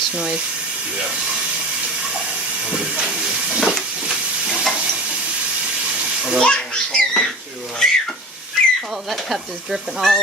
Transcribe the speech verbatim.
noise. Yeah. Oh, that cup is dripping all